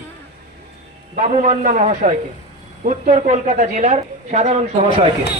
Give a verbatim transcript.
বাবু মান্না মহাশয়কে, উত্তর কলকাতা জেলার সাধারণ মহাশয়কে।